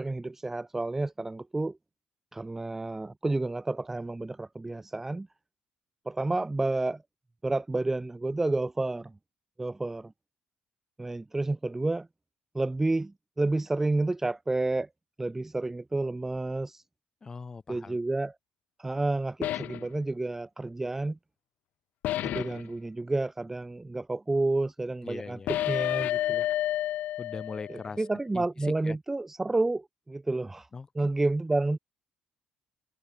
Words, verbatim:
Pengen hidup sehat, soalnya sekarang tuh karena aku juga nggak tahu apakah emang bener karena kebiasaan, pertama ba berat badan aku tuh agak over agak over. Nah, terus yang kedua, lebih lebih sering itu capek, lebih sering itu lemes, Oh, dan paham. juga heeh, ngaki akibatnya juga kerjaan ada ganggunya juga, kadang nggak fokus, kadang banyak Iya iya. ngantuknya gitu loh. Udah mulai Ya tapi kerasa tapi di mal fisik malam ya? itu seru gitu loh, Oh. nge-game tuh bareng